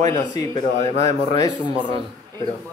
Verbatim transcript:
Bueno, sí, pero además de morrón, es un morrón. Pero